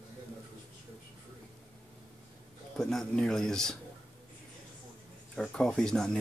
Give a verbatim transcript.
but not nearly as, our coffee's not nearly